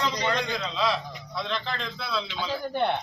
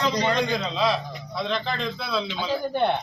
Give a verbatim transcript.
ಮಾಡಿದಿರಲ್ಲ ಅದು ರೆಕಾರ್ಡ್ ಇರ್ತದೆ ಅಲ್ಲಿ ನಿಮ್ಮಲ್ಲಿ